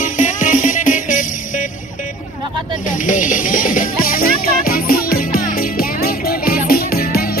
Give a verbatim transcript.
Nakatanda.